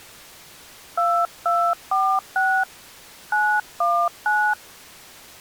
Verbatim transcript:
(no speech)